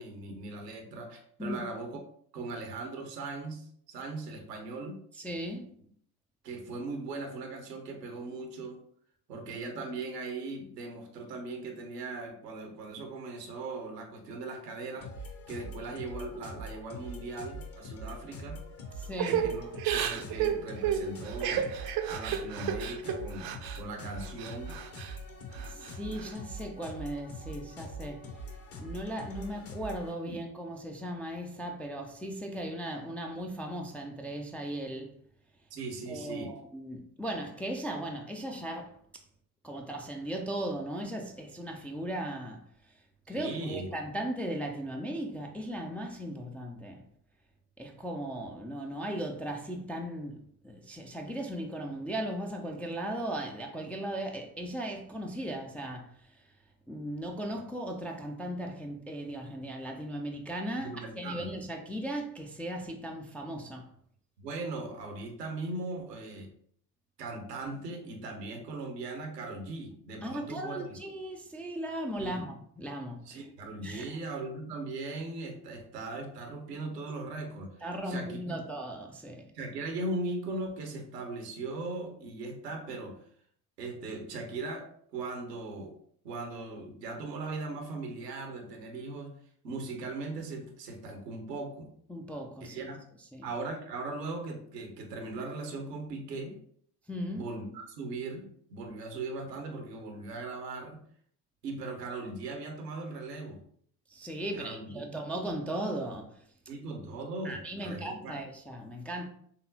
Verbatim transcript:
ni, ni la letra, pero la grabó con, con Alejandro Sanz, Sanz, el español. Sí. Que fue muy buena, fue una canción que pegó mucho, porque ella también ahí demostró también que tenía, cuando, cuando eso comenzó, la cuestión de las caderas, que después la llevó, la, la llevó al Mundial a Sudáfrica. Sí. Que representó a Latinoamérica con, con la canción. Sí, ya sé cuál me decís, ya sé. No, la, no me acuerdo bien cómo se llama esa, pero sí sé que hay una, una muy famosa entre ella y él. Sí, sí, eh, sí. Bueno, es que ella, bueno, ella ya como trascendió todo, ¿no? Ella es, es una figura, creo sí. que el cantante de Latinoamérica es la más importante. Es como, no, no hay otra así tan... Shakira es un icono mundial, vos vas a cualquier lado, a cualquier lado, ella es conocida, o sea, no conozco otra cantante argent, eh, digo, argentina, latinoamericana a nivel de Shakira que sea así tan famosa. Bueno, ahorita mismo eh, cantante y también colombiana, Karol G. De ah, Karol G, sí, la amo, la amo, la amo. Sí, Karol G ahorita también está, está, está rompiendo todos los récords. Está rompiendo Shakira, todo, sí. Shakira ya es un ícono que se estableció y ya está, pero este, Shakira cuando, cuando ya tomó la vida más familiar, de tener hijos, musicalmente se, se estancó un poco. Un poco, sí, Ella, sí. ahora, ahora luego que, que, que terminó la relación con Piqué, Mm. volvió a subir, volvió a subir bastante porque volvió a grabar, y pero Karol G había tomado el relevo. Sí, pero Karol lo G, tomó con todo. y con todo, A mí me encanta ella, me encanta.